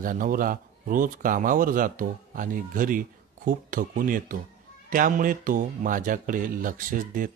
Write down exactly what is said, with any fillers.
माझा नवरा रोज कामावर जातो आणि घरी खूप थकून येतो, त्यामुळे तो माझ्याकडे लक्षच देत